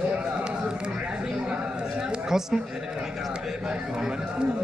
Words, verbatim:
Kosten?